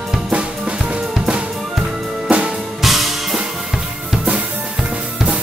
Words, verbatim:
(no speech)